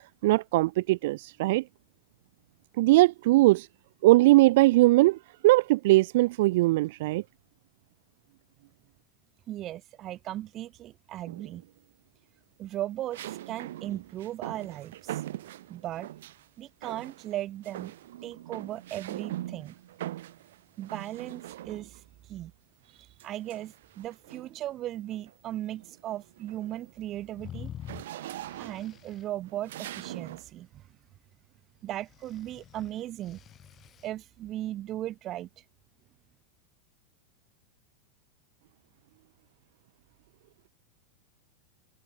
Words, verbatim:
not competitors, right? They are tools only made by human, not replacement for human, right? Yes, I completely agree. Robots can improve our lives, but we can't let them take over everything. Balance is key. I guess the future will be a mix of human creativity and robot efficiency. That could be amazing if we do it right.